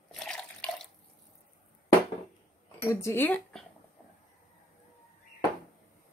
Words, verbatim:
والدقيق